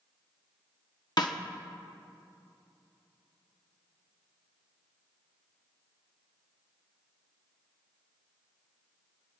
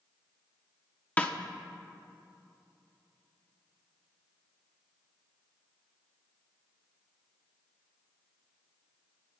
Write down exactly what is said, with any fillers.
(no speech)